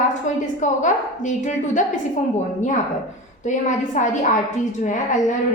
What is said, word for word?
Last point इसका होगा lateral to the pisiform bone यहाँ पर। तो ये हमारी सारी आर्टरीज जो हैं अल्नर